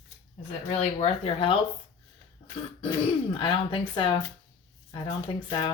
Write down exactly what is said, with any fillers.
Is it really worth your health? I don't think so. I don't think so.